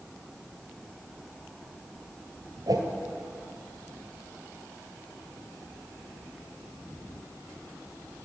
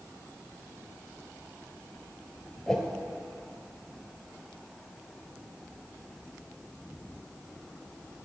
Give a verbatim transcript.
(no speech)